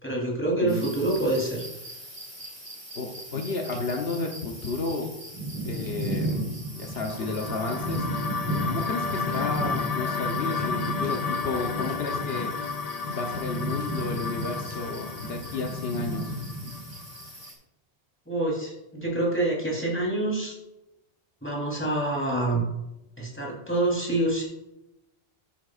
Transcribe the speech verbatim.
Pero yo creo que en el futuro puede ser. O, oye, hablando del futuro, eh, ya sabes, y de los avances, ¿cómo crees que será nuestras vidas en el futuro? Tipo, ¿cómo crees que va a ser el mundo, el universo de aquí a cien años? Pues yo creo que de aquí a cien años vamos a estar todos sí o sí